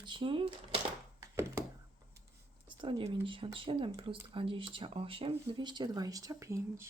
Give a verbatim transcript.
sto dziewięćdziesiąt siedem plus dwadzieścia osiem, dwieście dwadzieścia pięć.